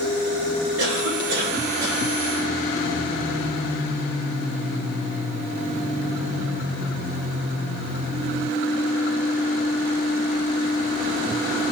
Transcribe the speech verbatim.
(no speech)